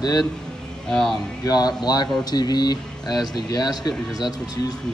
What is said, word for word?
did. Um, got black R T V as the gasket because that's what's used for